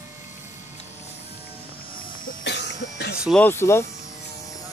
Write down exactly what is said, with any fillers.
Slow, slow.